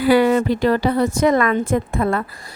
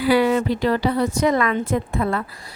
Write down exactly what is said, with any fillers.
হ্যাঁ ভিডিওটা হচ্ছে লাঞ্চের থালা।